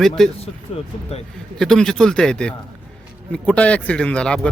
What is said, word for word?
ते चुलता आहे ते तुमची चुलते आहे ते. कुठं ऍक्सिडेंट झाला अपघात?